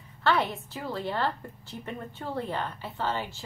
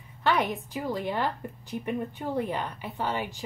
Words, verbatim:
Hi, it's Julia with Cheapin' with Julia. I thought I'd show